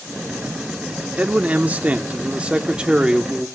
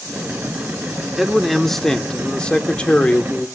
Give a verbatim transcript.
Edwin M. Stanton was Secretary of War.